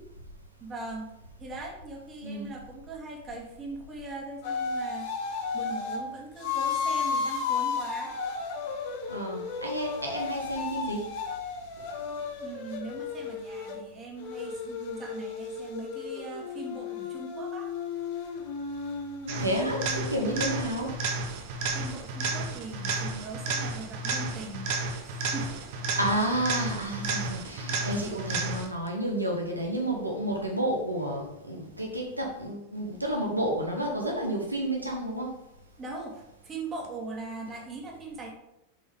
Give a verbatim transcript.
Vâng, thì đấy, nhiều khi em Ừm. là cũng cứ hay cày phim khuya thôi xong là buồn ngủ vẫn cứ cố xem vì đang cuốn quá. Ờ, anh hay em em hay xem phim gì? Ừm, nếu mà xem ở nhà thì em hay s- dạo này hay xem mấy cái ờ, phim bộ của Trung Quốc á. Thế á? Kiểu như thế nào? Phim bộ Trung Quốc thì chủ yếu sẽ là về mặt ngôn tình. À, em chị cũng thấy nó nói nhiều nhiều về cái đấy, nhưng một bộ một cái bộ của cái cái tập, tức là một bộ của nó là có rất là nhiều phim bên trong đúng không? Đâu, phim bộ là là ý là phim dài